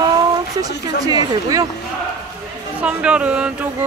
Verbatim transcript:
칠십 센티미터 되고요. 선별은 조금